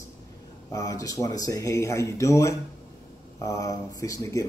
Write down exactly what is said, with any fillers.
Uh, just want to say, hey, how you doing? Uh, fixing to get